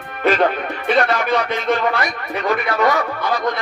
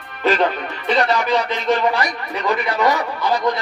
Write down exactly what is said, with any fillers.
ঠিক আছে ঠিক আছে আমি আর দেরি করবো নাই, ঘটিটা ধর আমাকে